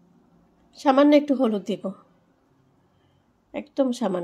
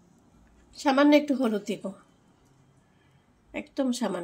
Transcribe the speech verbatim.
সামান্য একটু হলুদ দিব, একদম সামান্য।